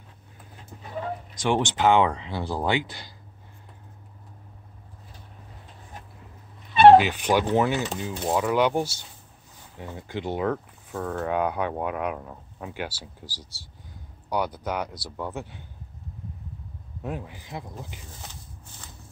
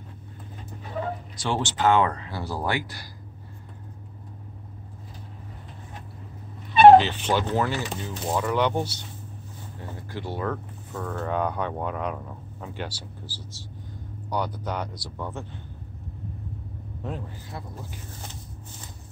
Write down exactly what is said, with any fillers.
So it was power. It was a light. Maybe a flood warning at new water levels. And it could alert for uh, high water. I don't know. I'm guessing because it's odd that that is above it. But anyway, have a look here.